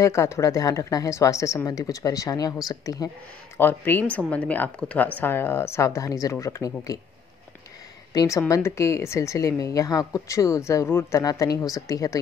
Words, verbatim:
का थोड़ा ध्यान रखना है। स्वास्थ्य संबंधी कुछ परेशानियां हो सकती हैं और प्रेम संबंध में आपको थोड़ा सा सावधानी ज़रूर रखनी होगी। प्रेम संबंध के सिलसिले में यहाँ कुछ ज़रूर तनातनी हो सकती है, तो